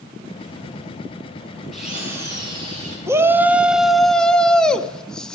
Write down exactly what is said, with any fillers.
Woo!